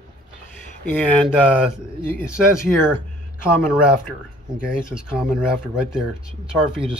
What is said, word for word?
And uh, it says here common rafter. Okay, it says common rafter right there. It's, it's hard for you to